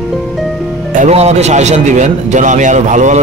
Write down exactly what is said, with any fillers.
এবং আমাকে সাজেশন দিবেন যেন আমি আরো ভালো ভালো